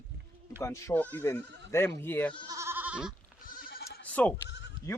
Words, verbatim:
You can show even them here. Hmm? So you